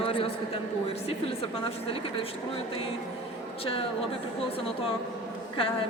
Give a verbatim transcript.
Teorijos, kad ten buvo ir sifilis ir panašus dalykai, bet iš tikrųjų tai čia labai priklauso nuo to, ką